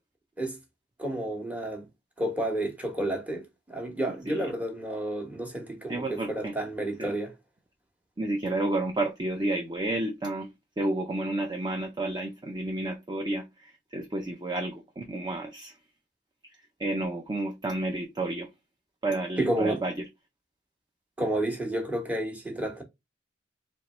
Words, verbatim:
Es como una copa de chocolate. A mí, yo, yo la Sí, verdad no, no sentí sí, como pues que fuera porque tan se- meritoria. ni siquiera se jugaron partidos de ida y vuelta, se jugó como en una semana toda la instancia eliminatoria, entonces pues sí fue algo como más, eh, no como tan meritorio para Y el, para el como, Bayern. como dices, yo creo que ahí sí trata.